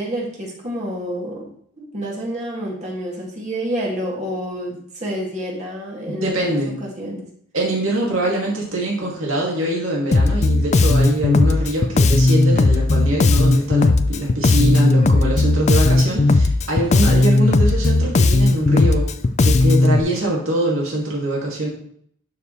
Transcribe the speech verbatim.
en el que es como una zona montañosa así de hielo o se deshiela en Depende. Otras ocasiones. En invierno probablemente esté bien congelado. Yo he ido en verano y de hecho hay algunos ríos que descienden en el aguanieve, ¿no? Donde están las, las piscinas, los, como los centros de vacación. Hay, hay algunos de esos centros que tienen un río que, que atraviesa por todos los centros de vacación.